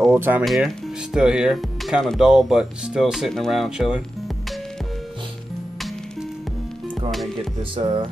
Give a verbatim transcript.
Old timer here, still here. Kind of dull, but still sitting around chilling. Going to get this uh,